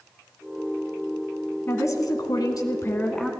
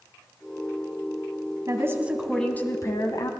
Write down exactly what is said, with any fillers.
Now, this was according to the prayer of